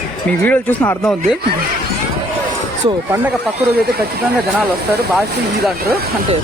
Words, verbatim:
మీ వీడియోలు చూసిన అర్థం అవుద్ది. సో పండగ పక్క రోజు అయితే ఖచ్చితంగా జనాలు వస్తారు. బాగా ఈద్ అంటారు, అంటే